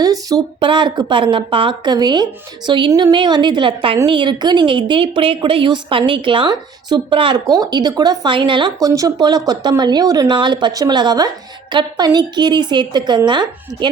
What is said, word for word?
சூப்பராக இருக்குது பாருங்கள் பார்க்கவே. ஸோ இன்னுமே வந்து இதில் தண்ணி இருக்குது, நீங்கள் இதே இப்படியே கூட யூஸ் பண்ணிக்கலாம், சூப்பராக இருக்கும். இது கூட ஃபைனலாக கொஞ்சம் போல் கொத்தமல்லியை ஒரு நாலு பச்சை மிளகாவை கட் பண்ணி கீரி சேர்த்துக்கங்க.